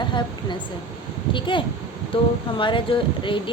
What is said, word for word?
है फुटनेस है। ठीक है, तो हमारा जो रेडी